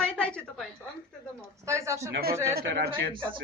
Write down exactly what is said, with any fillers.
Pamiętajcie to Państwo, on chce do mocy. To jest zawsze no bo to teraz jest